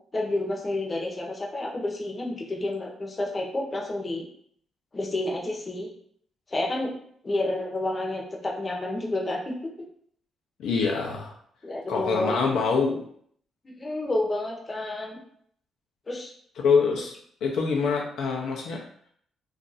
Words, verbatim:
Kan di rumah sendiri nggak ada siapa-siapa ya aku bersihinnya begitu dia me- selesai pup langsung dibersihin aja sih. Saya kan biar ruangannya tetap nyaman juga kan. Iya, Nggak ada kalau bau-bau. kemana-mana bau. Mm, bau banget kan. Terus Terus itu gimana? eh, maksudnya